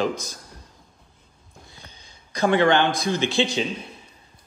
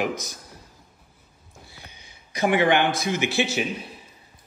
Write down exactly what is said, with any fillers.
Coming around to the kitchen,